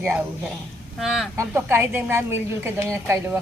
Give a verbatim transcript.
जाऊ है। हाँ हम तो कही देना मिलजुल के दुनिया कई लोग